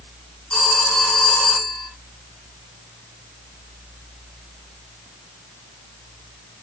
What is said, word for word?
(no speech)